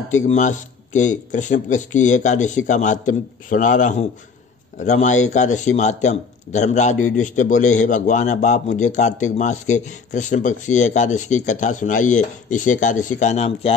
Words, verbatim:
कार्तिक मास के कृष्ण पक्ष की एकादशी का महात्म सुना रहा हूँ। रमा एकादशी महात्म। धर्मराज युधिष्ठिर बोले, हे भगवान, अब आप मुझे कार्तिक मास के कृष्ण पक्ष की एकादशी की कथा सुनाइए। इस एकादशी का नाम क्या